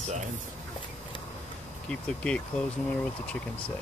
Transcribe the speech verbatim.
Signs. Keep the gate closed no matter what the chickens say.